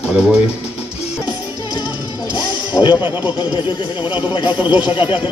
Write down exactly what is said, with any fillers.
Olha, boi. Aí, ó, Pernambucano, perdeu, que vem namorando, pra cá, estamos no H B.